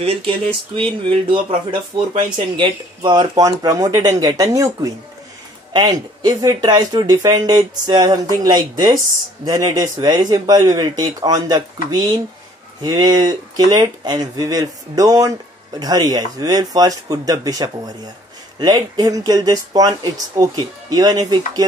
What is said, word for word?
We will kill his queen, we will do a profit of four points and get our pawn promoted and get a new queen. And if it tries to defend it uh, something like this, then it is very simple. We will take on the queen, he will kill it, and we will, don't hurry guys, we will first put the bishop over here. Let him kill this pawn, it's okay. Even if he kills